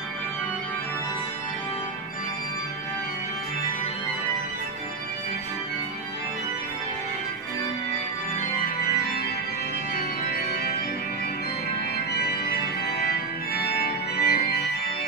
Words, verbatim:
(no speech)